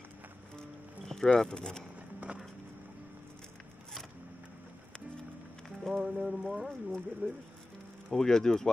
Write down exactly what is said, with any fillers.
Strappable. Tomorrow, no tomorrow, you won't get loose? All we gotta do is watch.